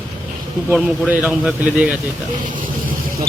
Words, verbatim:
কুকর্ম করে এরকমভাবে ফেলে দিয়ে গেছে এটা।